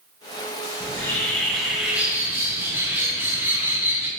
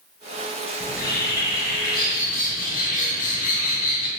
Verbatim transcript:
(no speech)